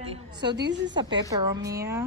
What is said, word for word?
So this is a pepperoni.